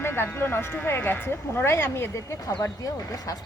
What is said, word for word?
গাছগুলো নষ্ট হয়ে গেছে, পুনরায় আমি এদেরকে খাবার দিয়ে ওদের স্বাস্থ্য